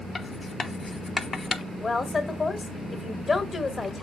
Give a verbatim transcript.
Well, said the horse, if you don't do as I tell you,